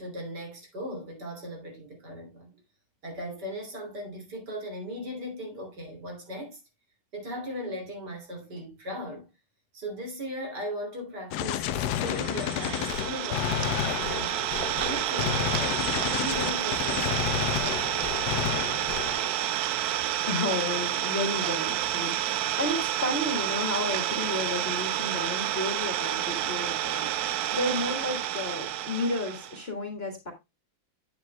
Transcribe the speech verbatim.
to the next goal without celebrating the current one. Like I finish something difficult and immediately think, okay, what's next? Without even letting myself feel proud. So this year I want to practice sitting with my stomach and breathing deeply for fifteen seconds before starting. Oh, very well said. And it's funny, you know, how every year resolution doesn't really automatically go wrong. They're more like uh, mirrors showing us